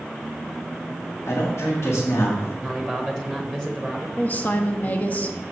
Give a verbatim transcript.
I don't drink just now. Ali Baba did not visit the rabbit hole. Simon Magus